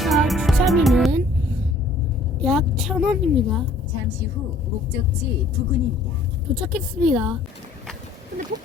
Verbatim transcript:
자, 주차비는 약 천 원입니다. 잠시 후 목적지 부근입니다. 도착했습니다. 근데